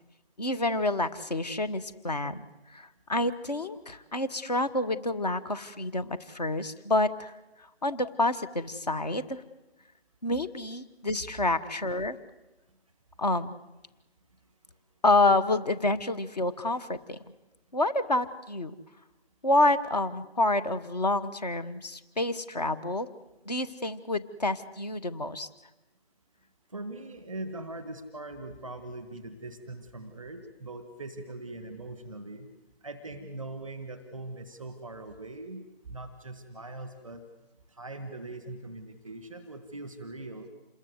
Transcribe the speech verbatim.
Even relaxation is planned. I think I'd struggle with the lack of freedom at first, but on the positive side, maybe the structure um, uh, will eventually feel comforting. What about you? What um, part of long term space travel do you think would test you the most? For me, eh, the hardest part would probably be the distance from Earth, both physically and emotionally. I think knowing that home is so far away, not just miles, but time delays in communication, would feel surreal.